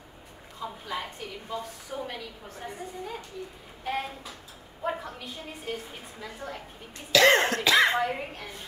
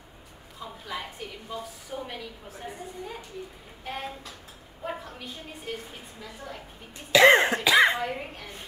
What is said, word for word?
complex. It involves so many processes in it. And what cognition is, is it's mental activities that are inspiring and